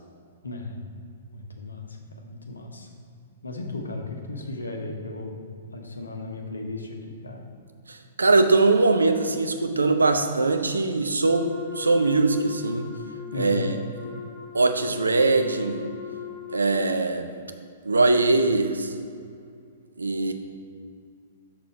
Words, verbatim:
Né, muito massa, cara, muito massa. Mas e tu, cara, o que que tu me sugere aí pra eu adicionar na minha playlist aqui, cara? Cara, eu tô num momento assim, escutando bastante soul, soul music, assim. É, Otis Redding, é, Roy Ayers,